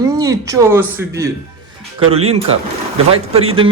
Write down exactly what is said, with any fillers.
Нічого собі. Каролінка, давай тепер їдемо